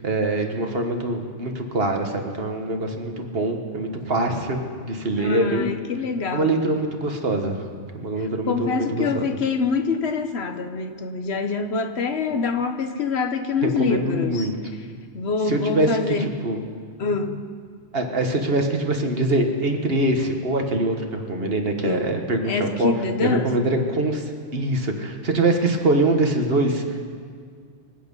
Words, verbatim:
é, de uma forma muito, muito clara, sabe? Então é um negócio muito bom, é muito fácil de se ler Ai, ali. que É uma legal. leitura muito gostosa. É uma leitura muito, Confesso muito que eu gostosa. fiquei muito interessada, Vitor. Já, já vou até dar uma pesquisada aqui nos Recomendo livros. muito. Se Vou, eu vou tivesse que, fazer. tipo, Ah, é, é, se eu tivesse que, tipo assim, dizer entre esse ou aquele outro que eu recomendei, né, que é, é Pergunte ao Ask Him Pó, the eu Dust? recomendaria com isso. Se eu tivesse que escolher um desses dois,